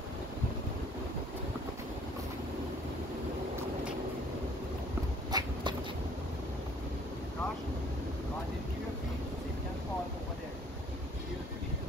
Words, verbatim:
Josh, I didn't give you a feed. See if you can fall over there.